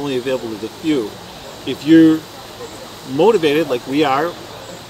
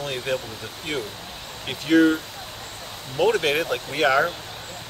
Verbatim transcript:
only available to the few. If you're motivated like we are,